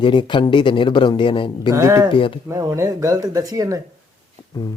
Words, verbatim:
ਜਿਹੜੀ ਖੰਡੀ ਤੇ ਨਿਰਭਰ ਹੁੰਦੀਆਂ ਨੇ ਬਿੰਦੀ ਟਿੱਪੀ ਆ ਤੇ ਮੈਂ ਹੁਣੇ ਗਲਤ ਦੱਸੀ ਇਹਨੇ